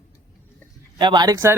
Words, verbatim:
या बारीक सारीक